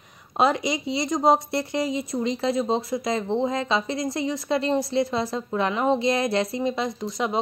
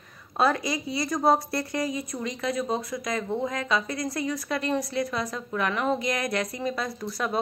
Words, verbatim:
और एक ये जो बॉक्स देख रहे हैं, ये चूड़ी का जो बॉक्स होता है वो है। काफ़ी दिन से यूज़ कर रही हूँ इसलिए थोड़ा सा पुराना हो गया है। जैसे ही मेरे पास दूसरा बॉक्स